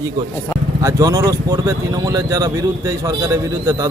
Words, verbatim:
আর জনরোষ পড়বে তৃণমূলের যারা বিরুদ্ধে, সরকারের বিরুদ্ধে।